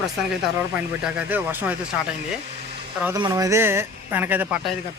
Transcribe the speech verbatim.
ప్రస్తుతానికి అయితే అరవై పైన పెట్టాక అయితే వర్షం అయితే స్టార్ట్ అయింది. తర్వాత మనం అయితే పైనకైతే పట్ట అయితే